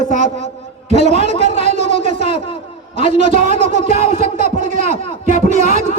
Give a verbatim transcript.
साथ खिलवाड़ कर रहा है लोगों के साथ। आज नौजवानों को क्या आवश्यकता पड़ गया कि अपनी आग